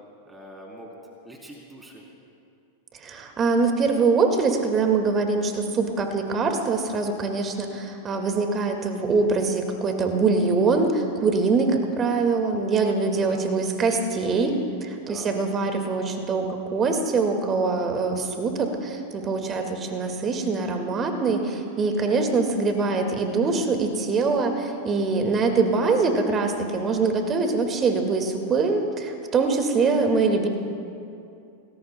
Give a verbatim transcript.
э, могут лечить души? А, ну, в первую очередь, когда мы говорим, что суп как лекарство, сразу, конечно, а, возникает в образе какой-то бульон, куриный, как правило. Я люблю делать его из костей, то есть я Так. вывариваю очень долго кости, около э, суток. Он получается очень насыщенный, ароматный. И, конечно, он согревает и душу, и тело. И на этой базе как раз-таки можно готовить вообще любые супы, в том числе мои любимые